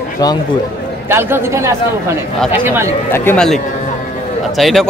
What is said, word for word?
রংপুর। কালকে যেখানে আসলো ওখানে একই মালিক একই মালিক। আচ্ছা এটা